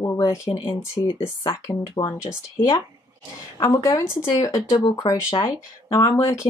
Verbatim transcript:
we're working into the second one just here, and we're going to do a double crochet. Now I'm working